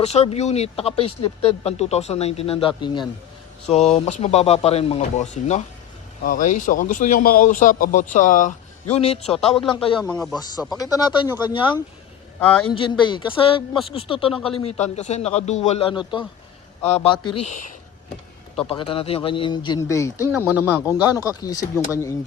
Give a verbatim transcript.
Reserve unit, naka-facelifted, pan two thousand nineteen ang datingan. So, mas mababa pa rin mga bossing, no? Okay, so kung gusto niyo makausap about sa unit, so tawag lang kayo mga boss. So, pakita natin yung kanyang uh, engine bay. Kasi mas gusto to ng kalimitan kasi naka-dual ano to, uh, battery. Ito, pakita natin yung kanyang engine bay. Tingnan mo naman kung gaano kakisig yung kanyang